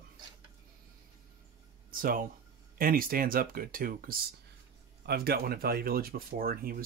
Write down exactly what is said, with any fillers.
So, and he stands up good too, because I've got one at Value Village before, and he was